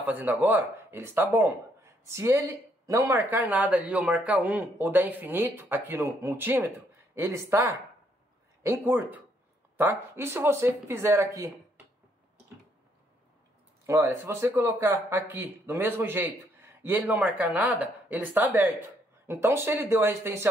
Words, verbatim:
fazendo agora, ele está bom. Se ele não marcar nada ali, ou marcar um, ou dar infinito aqui no multímetro, ele está em curto, tá? E se você fizer aqui, olha, se você colocar aqui do mesmo jeito, e ele não marcar nada, ele está aberto. Então se ele deu a resistência